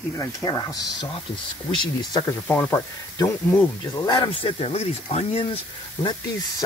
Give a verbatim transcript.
even on camera, how soft and squishy these suckers are falling apart. Don't move them. Just let them sit there. Look at these onions. Let these